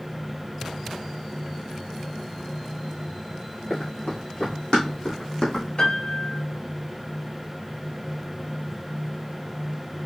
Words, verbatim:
(no speech)